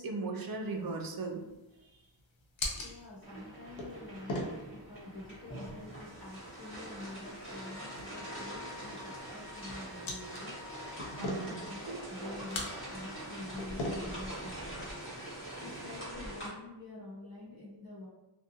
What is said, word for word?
Emotional rehearsal. Yeah, sometimes uh, if a digital assistant is actually needed to replace the reflection of the daily uh, daily and daily business decisions, especially when we are online in the